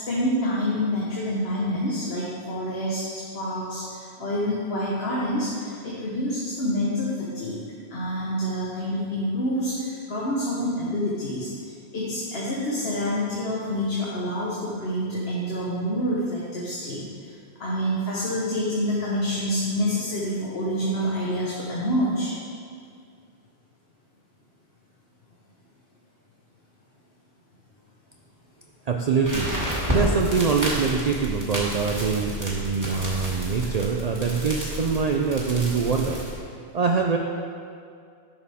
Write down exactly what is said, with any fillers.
Spending time in natural environments like forests, parks, or even quiet gardens, it reduces the mental fatigue and uh, kind of improves problem solving abilities. It's as if the serenity of nature allows the brain to enter a more reflective state. I mean, facilitating the connections necessary for original ideas to emerge. Absolutely. There's something always meditative about art in, in uh, nature uh, that gets the mind uh, to wonder. I have read